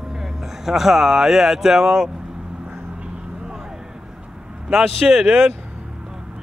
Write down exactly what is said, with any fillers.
Ah, yeah, demo. Not shit, dude.